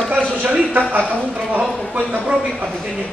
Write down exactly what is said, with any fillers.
socialista, hasta un trabajador por cuenta propia a pequeña